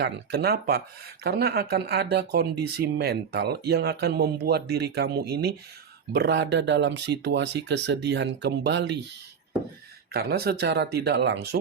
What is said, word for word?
Kenapa? Karena akan ada kondisi mental yang akan membuat diri kamu ini berada dalam situasi kesedihan kembali. Karena secara tidak langsung